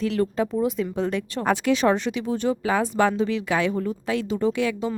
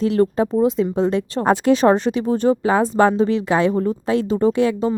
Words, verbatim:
সিদ্ধির লুকটা পুরো সিম্পল দেখছো। আজকে সরস্বতী পুজো প্লাস বান্ধবীর গায়ে হলুদ, তাই দুটোকে একদম